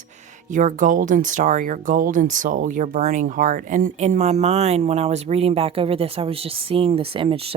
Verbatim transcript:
your golden star, your golden soul, your burning heart. And in my mind, when I was reading back over this, I was just seeing this image so